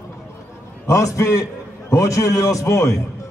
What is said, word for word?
Aspi, hoće li osvoj?